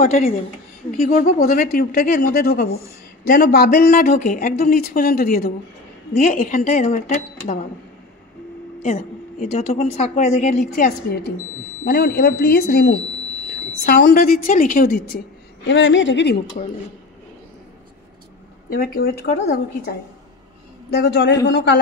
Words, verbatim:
ওয়াটারই দেবো। কী করবো, প্রথমে টিউবটাকে এর মধ্যে ঢোকাবো, যেন বাবেল না ঢোকে, একদম নিচ পর্যন্ত দিয়ে দেবো। দিয়ে এখানটায় এরকম একটা দাবাবো। এ দেখো, এ যতক্ষণ শাক করে দেখে লিখছে অ্যাসপিরেটিং, মানে এবার প্লিজ রিমুভ, সাউন্ডও দিচ্ছে লিখেও দিচ্ছে। এবার আমি এটাকে রিমুভ করে নেব। এবার ওয়েট করো, দেখো কী চাই, দেখো জলের কোনো কালার